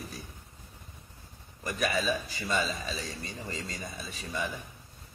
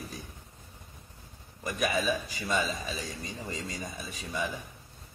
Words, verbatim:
وجعل شماله على يمينه ويمينه على شماله